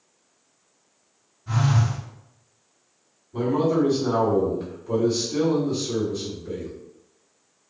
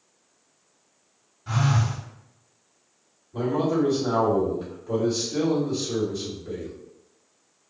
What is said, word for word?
My mother is now old, but is still in the service of Bailey.